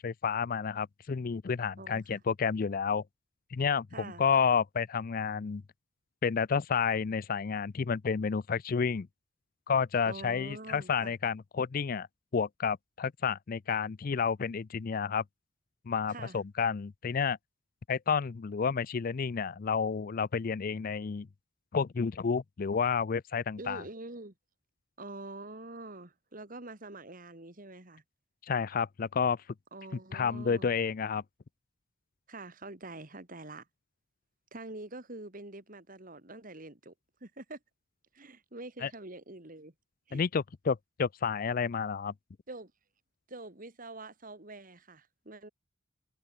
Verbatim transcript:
ไฟฟ้ามานะครับ ซึ่งมีพื้นฐานอ๋อการเขียนโปรค่ะแกรมอยู่แล้ว ทีเนี้ยผค่ะมก็ไปทำงานเป็น Data Science ในสายงานที่มันเป็น Manufacturing ก็จะอ๋อใช้ทักษะในค่ะการ Coding อะบวกกับทักษะในการที่เราเป็น Engineer ครับ มาผค่ะสมกัน ทีเนี้ย Python หรือว่า Machine Learning เนี่ยเราเราไปเรียนเองในพวกยูทูบหรือว่าเว็บไซต์ตอื่างๆ มๆอ๋อแล้วก็มาสมัครงานงี้ใช่ไหมคะใช่ครับ แล้วก็ฝึกอ๋ฝึกทำโดยอตัวเองอะครับ ค่ะเข้าใจเข้าใจแล้วทางนี้ก็คือเป็น Dev มาตลอดตั้งแต่เรียนจบไม่เคยทำอย่างอื่นเลยอันนี้จบจบจบสายอะไรมาเหรอครับ จบจบวิศวะซอฟต์แวร์ค่ะมัน